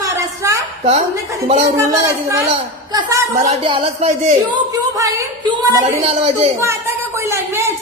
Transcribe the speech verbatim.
तुम्हाला रूल लागायचे तुम्हाला मराठी आलाच पाहिजे. मराठी आलं पाहिजे.